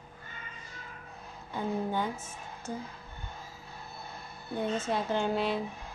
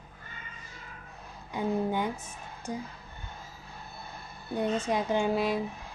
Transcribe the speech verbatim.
And next, then क्या करना है,